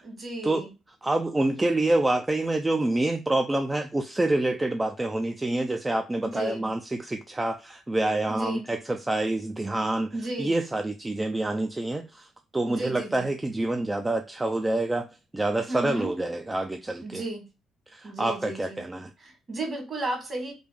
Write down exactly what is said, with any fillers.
तो जी। अब उनके लिए वाक़ई में जो मेन प्रॉब्लम है, उससे रिलेटेड बातें होनी चाहिए। जैसे आपने बताया जी। मानसिक शिक्षा, व्यायाम, जी। एक्सरसाइज़, ध्यान, जी। ये सारी चीज़ें भी आनी चाहिए। तो मुझे जी, जी, लगता जी। है कि जीवन ज़्यादा अच्छा हो जाएगा, ज़्यादा हुँ, सरल हो हुँ। जाएगा आगे चल के। जी। जी, आपका जी, क्या जी। कहना है? जी, बिल्कुल आप सही